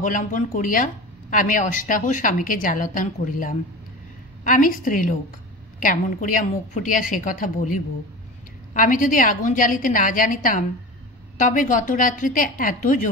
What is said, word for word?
অবলম্বন করিয়া আমি অষ্টাহ স্বামীকে জ্বালতন করিলাম। আমি স্ত্রীলোক, কেমন করিয়া মুখ ফুটিয়া সে কথা বলিব। আমি যদি আগুন জ্বালিতে না জানিতাম তবে গত রাত্রিতে এত